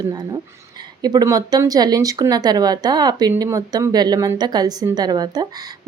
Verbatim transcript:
చెప్తున్నాను. ఇప్పుడు మొత్తం చల్లించుకున్న తర్వాత ఆ పిండి మొత్తం బెల్లం అంతా కలిసిన తర్వాత